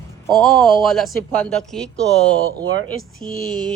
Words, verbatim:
Oh, wala si Panda Kiko. Where is he?